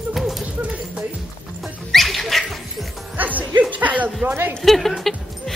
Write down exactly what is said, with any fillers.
The water, just for a minute, please. That's it, you tell them, Ronnie.